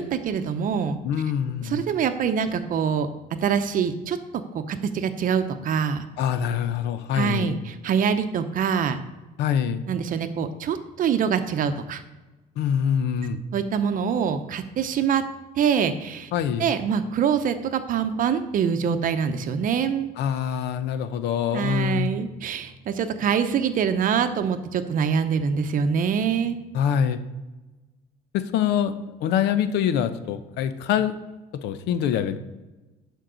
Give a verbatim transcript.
だけれども、うん。それでもやっぱりなんかこう、新しい、ちょっとこう形が違うとか、ああ、なるほど、はい。はい、流行りとか、はい。なんでしょうね、こうちょっと色が違うとか、うんうんうんうん。そういったものを買ってしまって、はい。で、まあ、クローゼットがパンパンっていう状態なんですよね。ああ、なるほど。はうん。い。だ、ちょっと買いすぎてるなと思ってちょっと悩んでるんですよね。はい。で、そのお悩みというのはちょっと、え、買うちょっと頻度である